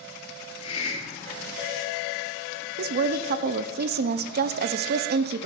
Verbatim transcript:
This worthy couple were fleecing us just as a Swiss innkeeper